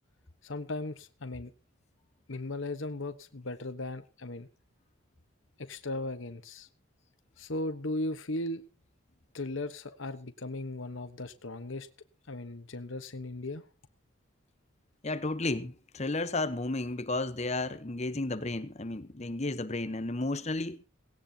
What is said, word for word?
Sometimes, I mean, minimalism works better than, I mean, extravagance. So, do you feel thrillers are becoming one of the strongest, I mean, genres in India? Yeah, totally. Thrillers are booming because they are engaging the brain. I mean, they engage the brain and emotionally.